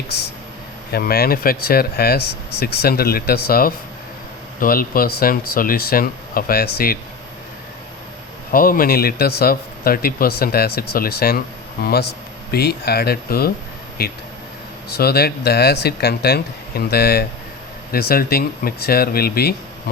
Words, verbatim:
A manufacturer has six hundred liters of twelve percent solution of acid. How many liters of thirty percent acid solution must be added to it so that the acid content in the resulting mixture will be